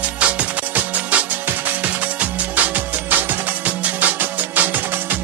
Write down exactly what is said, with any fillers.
(no speech)